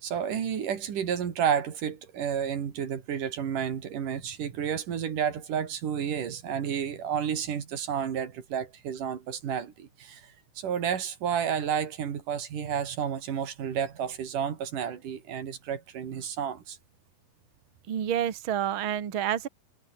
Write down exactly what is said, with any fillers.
So he actually doesn't try to fit uh, into the predetermined image. He creates music that reflects who he is, and he only sings the song that reflect his own personality. So that's why I like him, because he has so much emotional depth of his own personality and his character in his songs. Yes, uh, and as